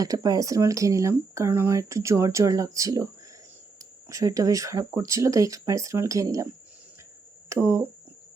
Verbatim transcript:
একটা প্যারাসিটামল খেয়ে নিলাম, কারণ আমার একটু জ্বর জ্বর লাগছিল, শরীরটা বেশ খারাপ করছিল, তাই একটু প্যারাসিটামল খেয়ে নিলাম। তো